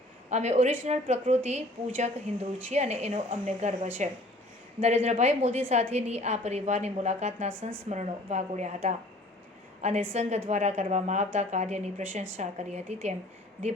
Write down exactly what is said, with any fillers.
અમે ઓરિજિનલ પ્રકૃતિ પૂજક હિન્દુ છીએ અને એનો અમને ગર્વ છે. નરેન્દ્રભાઈ મોદી સાથેની આ પરિવારની મુલાકાતના સંસ્મરણો વાગોળ્યા હતા અને સંઘ દ્વારા કરવામાં આવતા કાર્યની પ્રશંસા કરી હતી. તેમ